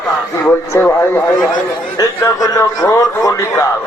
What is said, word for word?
কি বলছে ভাই? এটা হলো ঘোর কলিকাল।